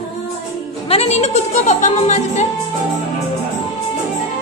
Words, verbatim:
ಮನೆ ನಿನ್ನ ಕುತ್ಕೋ ಪಪ್ಪ ಮಮ್ಮ ಜೊತೆ.